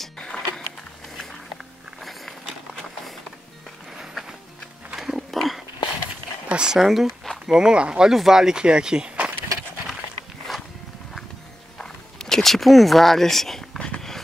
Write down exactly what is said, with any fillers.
Opa. Passando. Vamos lá. Olha o vale que é aqui. Que é tipo um vale assim.